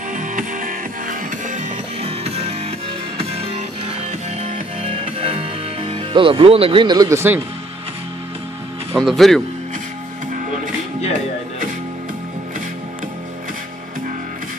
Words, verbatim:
Oh, the blue and the green, they look the same on the video. Yeah, yeah, I did.